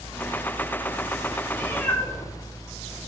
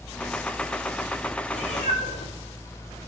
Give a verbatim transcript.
(no speech)